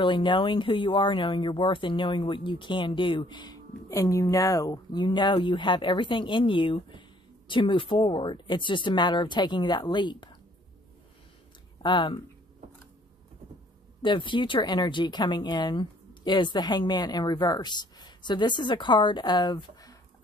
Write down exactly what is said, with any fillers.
Really knowing who you are, knowing your worth, and knowing what you can do. And you know, you know you have everything in you to move forward. It's just a matter of taking that leap. Um, the future energy coming in is the Hangman in reverse. So this is a card of